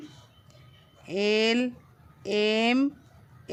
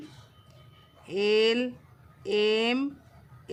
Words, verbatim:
L M